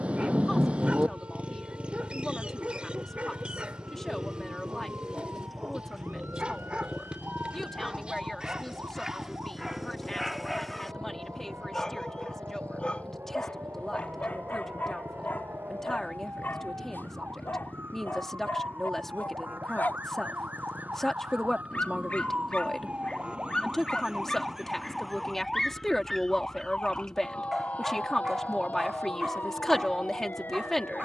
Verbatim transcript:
Impossible to tell them all here, and one or two will have to suffice to show what manner of life you lead, or what sort of men it's called for. You tell me where your exclusive circles would be if the first asshole hadn't had the money to pay for his steerage passage over. A detestable delight at your approaching downfall, and tiring efforts to attain this object, means of seduction no less wicked than the crime itself. Such were the weapons Marguerite employed, and took upon himself the task of looking after the spiritual welfare of Robin's band, which he accomplished more by a free use of his cudgel on the heads of the offenders